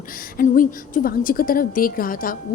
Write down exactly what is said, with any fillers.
and wing जो वांग जी की तरफ देख रहा था